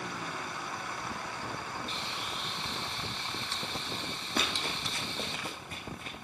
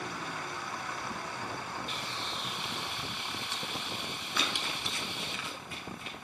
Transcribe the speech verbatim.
(no speech)